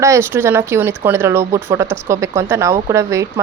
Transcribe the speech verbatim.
ಎಷ್ಟು ಜನ ಕ್ಯೂ ನಿಂತ್ಕೊಂಡಿದ್ರಲ್ಲ ಹೋಗ್ಬಿಟ್ಟು ಫೋಟೋ ತೆಗೆಸ್ಕೋಬೇಕು ಅಂತ ನಾವು ಕೂಡ ವೇಟ್